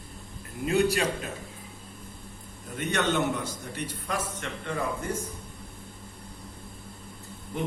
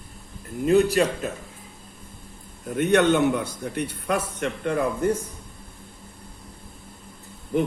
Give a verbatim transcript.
new chapter, real numbers, that is first chapter of this